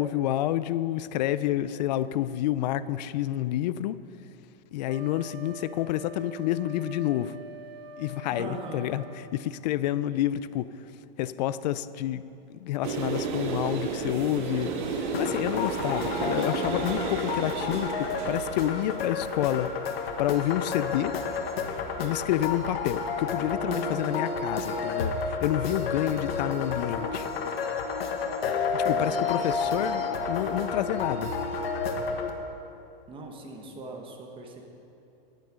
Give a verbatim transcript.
ouve o áudio, escreve, sei lá, o que ouviu, marca um X num livro, e aí no ano seguinte você compra exatamente o mesmo livro de novo. E vai, tá ligado? E fica escrevendo no livro, tipo, respostas de, relacionadas com o áudio que você ouve. Assim, eu não gostava, cara. Eu achava muito pouco interativo, porque parece que eu ia pra escola pra ouvir um C D e escrever num papel, que eu podia literalmente fazer na minha casa, tá ligado? Eu não via o ganho de estar no ambiente. Tipo, parece que o professor não, não trazia nada. Não, sim, sua, sua percepção.